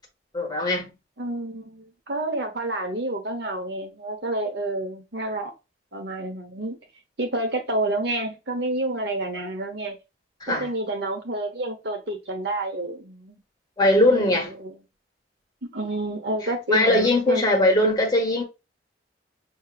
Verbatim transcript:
โสดแล้วไงอืมก็เนี่ยพอหลานไม่อยู่ก็เหงาไงแล้วก็เลยเออนั่นแหละประมาณนั้นพี่เพิร์ดก็โตแล้วไงก็ไม่ยุ่งอะไรกับนางแล้วไงก็ค่ะจะมีแต่น้องเพิร์ดที่ยังตัวติดกันได้อยู่วัยรุ่นไงอืมเออก็จริไม่งแล้วยิ่งผู้ชายวัยรุ่นก็จะยิ่ง